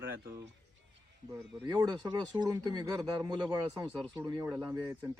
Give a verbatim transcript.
राहतो. बरं बरं, एवढं सगळं सोडून तुम्ही घरदार मुलं बाळ संसार सोडून एवढ्या लांब यायचं